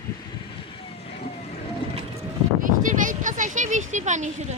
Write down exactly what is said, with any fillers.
বৃষ্টির বাইকটা চাইছে বৃষ্টির পানি শুরু